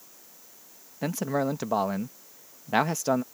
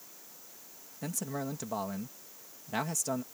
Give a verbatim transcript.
Then said Merlin to Balin, "Thou hast done